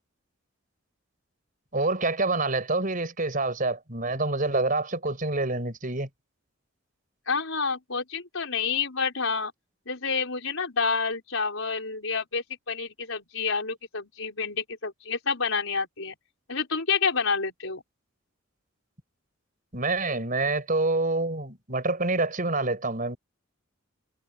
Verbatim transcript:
और क्या क्या बना लेते हो फिर इसके हिसाब से आप? मैं तो, मुझे लग रहा है आपसे कोचिंग ले लेनी चाहिए। हाँ हाँ, कोचिंग तो नहीं, बट हाँ, जैसे मुझे ना दाल चावल या बेसिक पनीर की सब्जी, आलू की सब्जी, भिंडी की सब्जी, ये सब बनानी आती है। वैसे तुम क्या क्या बना लेते हो? मैं मैं तो मटर पनीर अच्छी बना लेता हूँ मैं।